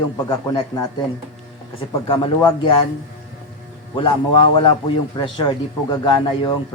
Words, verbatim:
yung pagka-connect natin. Kasi pagka maluwag yan, wala, mawawala po yung pressure, di po gagana yung